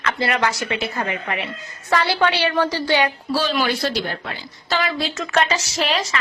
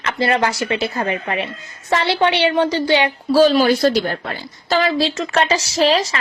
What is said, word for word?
আপনারা বাসি পেটে খাবার পারেন। চালে পরে এর মধ্যে দু এক গোলমরিচও দিবার পারেন। তো আমার বিটরুট কাটা শেষ।